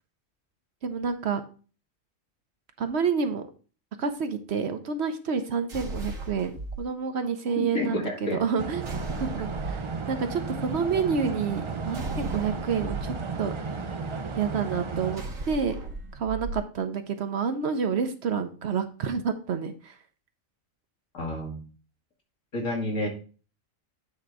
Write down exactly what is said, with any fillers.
でもなんか、あまりにも高すぎて、大人ひとりさんぜんごひゃくえん、子供がにせんえんなんだけど、2500なんかちょっとそのメニューにさんぜんごひゃくえんはちょっと嫌だなと思って買わなかったんだけど、まあ、案の定レストランガラッガラだったね。ああ、さすがにね。